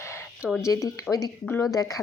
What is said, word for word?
তো যেদিক ওই দিকগুলো দেখা